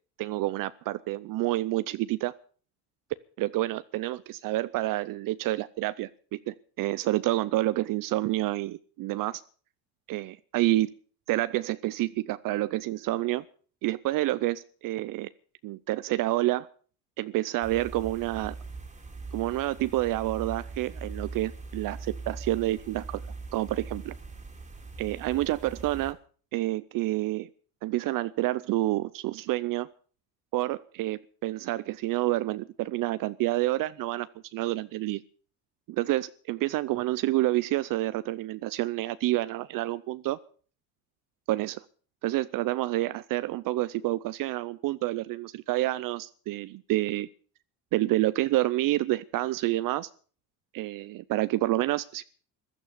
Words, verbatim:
tengo como una parte muy, muy chiquitita, pero que bueno, tenemos que saber para el hecho de las terapias, ¿viste? Eh, sobre todo con todo lo que es insomnio y demás. Eh, hay terapias específicas para lo que es insomnio, y después de lo que es eh, tercera ola, empecé a ver como una como un nuevo tipo de abordaje en lo que es la aceptación de distintas cosas, como por ejemplo, eh, hay muchas personas eh, que empiezan a alterar su, su sueño por eh, pensar que si no duermen determinada cantidad de horas no van a funcionar durante el día. Entonces empiezan como en un círculo vicioso de retroalimentación negativa en, en algún punto con eso. Entonces tratamos de hacer un poco de psicoeducación en algún punto de los ritmos circadianos, de, de, de, de lo que es dormir, descanso y demás, eh, para que por lo menos